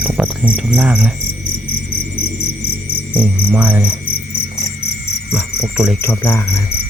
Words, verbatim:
ตกปลาตะเพียนช่วงล่างนะโอ้มาเลยมาพวกตัวเล็กชอบลากนะ